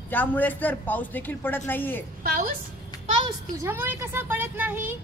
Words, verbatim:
त्यामुळेच तर पाऊस देखील पडत नाहीये. पाऊस पाऊस तुझ्यामुळे कसा पडत नाही?